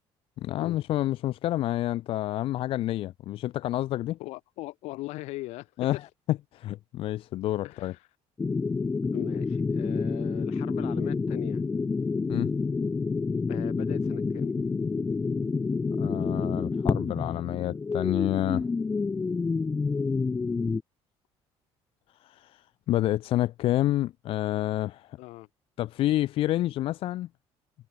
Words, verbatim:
لا مش مش مشكلة، ما هي انت اهم حاجة النية، مش انت كان قصدك دي. و... و... والله هي. ماشي دورك طيب. ماشي. أه الحرب العالمية التانية مم. أه بدأت سنة كام؟ آه الحرب العالمية التانية بدأت سنة كام؟ آه اه طب في في رينج مثلا؟